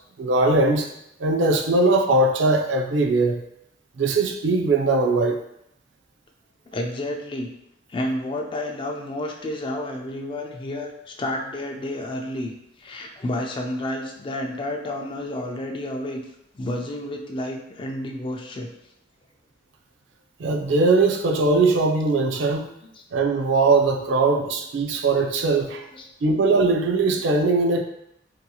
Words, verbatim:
garlands, and the smell of hot chai everywhere. This is peak Vrindavan vibe. Exactly. And what I love most is how everyone here start their day early. By sunrise, the entire town is already awake, buzzing with life and devotion. Yeah, there is Kachori shop you mentioned, and wow, the crowd speaks for itself. People are literally standing in a